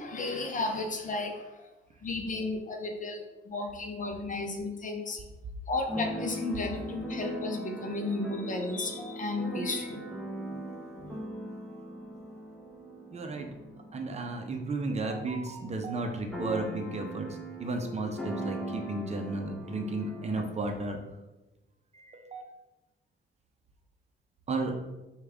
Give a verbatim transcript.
Daily habits like reading a little, walking, organizing things, or practicing gratitude help us becoming more balanced and peaceful. You're right, and uh, improving habits does not require big efforts. Even small steps like keeping journal, drinking enough water, or